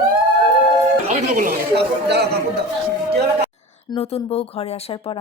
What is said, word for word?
নতুন বউ ঘরে আসার পর